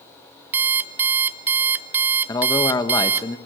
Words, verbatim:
And although our life in